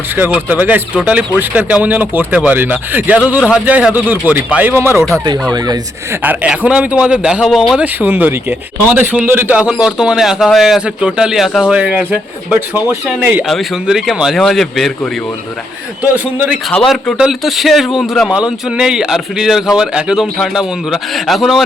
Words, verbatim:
পরিষ্কার করতে হবে গাইজ, টোটালি পরিষ্কার কেমন যেন করতে পারি না, যত দূর হাত যায় এত দূর করি, পাইপ আমার ওঠাতেই হবে গাইজ। আর এখন আমি তোমাদের দেখাবো আমাদের সুন্দরীকে। আমাদের সুন্দরী তো এখন বর্তমানে একা হয়ে গেছে, টোটালি একা হয়ে গেছে, বাট সমস্যা নেই, আমি সুন্দরীকে মাঝে মাঝে বের করি বন্ধুরা। তো সুন্দরী খাবার টোটালি তো শেষ বন্ধুরা, মালঞ্চন নেই, আর ফ্রিজের খাবার একদম ঠান্ডা বন্ধুরা। এখন আমার